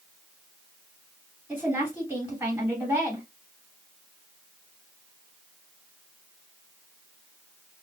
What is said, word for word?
It's a nasty thing to find under the bed.